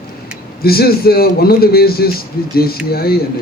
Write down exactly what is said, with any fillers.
This is uh, one of the ways is the J C I and